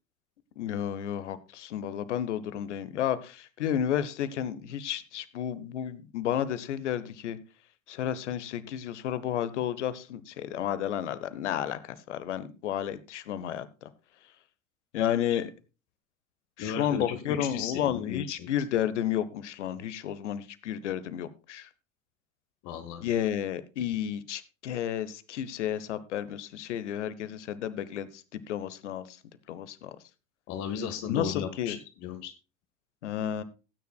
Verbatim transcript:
Yo, yo, haklısın valla ben de o durumdayım. Ya bir de üniversiteyken hiç bu bu bana deselerdi ki Serhat sen sekiz yıl sonra bu halde olacaksın. Şey dedim hadi lan oradan ne alakası var ben bu hale düşmem hayatta. Yani şu an Üniversitede çok güçlü bakıyorum ulan hissediliyor insan. hiçbir derdim yokmuş lan. Hiç o zaman hiçbir derdim yokmuş. Vallahi. Ye, iç, gez, kimseye hesap vermiyorsun. Şey diyor herkesin senden beklentisi diplomasını alsın, diplomasını alsın. Vallahi biz aslında doğru Nasıl ki yapmışız biliyor musun? ha,